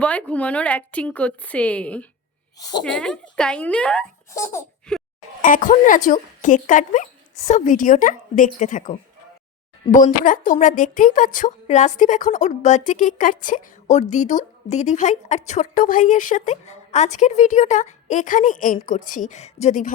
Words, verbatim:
বয় ঘুমানোর অ্যাক্টিং করছে, হ্যাঁ তাই না? এখন রাজু কেক কাটবে, সো ভিডিওটা দেখতে থাকো। বন্ধুরা তোমরা দেখতেই পাচ্ছ রাজদীপ এখন ওর বার্থডে কেক কাটছে ওর দিদুন, দিদিভাই আর ছোট্ট ভাইয়ের সাথে। আজকের ভিডিওটা এখানেই এন্ড করছি। যদি